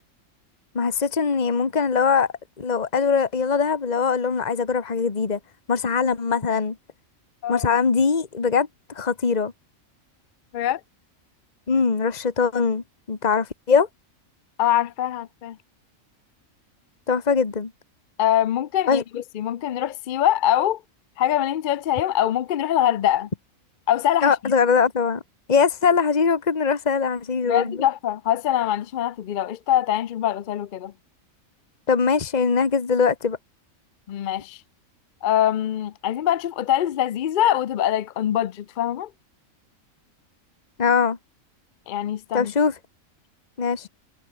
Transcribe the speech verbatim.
ما حسيتش ان ممكن اللي هو لو قالوا يلا دهب، اللي هو اقول لهم لا، عايزه اجرب حاجه جديده. مرسى علم مثلا. مرسى اه. علم دي بجد خطيره. بجد. امم رش شيطان، تعرفيها؟ اه، عارفاها عارفاها. تحفه جدا. آه ممكن بس يبقى بصي، ممكن نروح سيوة او حاجة من اللي انت قلتي عليهم، او ممكن نروح الغردقة او سهل اه حشيش. الغردقه طبعا. يا سهل حشيش، ممكن نروح سهل حشيش بجد برضه. تحفة، خلاص انا ما عنديش مانع في دي، لو قشطة تعالي نشوف بقى الاوتيل وكده. طب ماشي، نحجز دلوقتي بقى. ماشي. أم... عايزين بقى نشوف اوتيلز لذيذة وتبقى like on budget، فاهمة؟ اه. يعني طب استنى. شوف. ماشي.